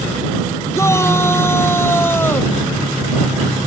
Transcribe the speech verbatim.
Gol!